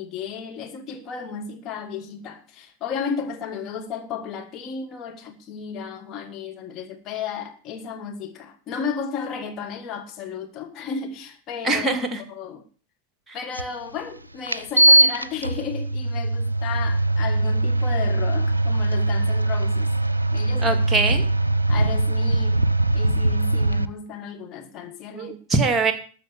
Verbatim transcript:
Miguel, ese tipo de música viejita. Obviamente, pues también me gusta el pop latino, Shakira, Juanes, Andrés Cepeda, esa música. No me gusta el reggaetón en lo absoluto, pero, pero bueno, me, soy tolerante y me gusta algún tipo de rock, como los Guns N' Roses. Ellos me Ok, gustan. Aerosmith, A C/D C, me gustan algunas canciones. chévere.